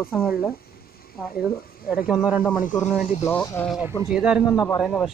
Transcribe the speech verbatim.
ദിവസങ്ങളിൽ ഇത് ഇടയ്ക്ക് ഒന്നോ രണ്ടോ മണിക്കൂറിന് വേണ്ടി ബ്ലോ ഓപ്പൺ ചെയ്തായിരുന്നെന്നാണ് പറയുന്നത്. പക്ഷേ